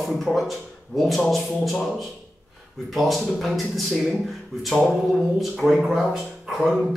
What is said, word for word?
bathroom product, wall tiles, floor tiles. We've plastered and painted the ceiling, we've tiled all the walls, grey grouts, chrome,